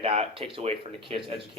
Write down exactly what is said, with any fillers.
that takes away from the kids' education.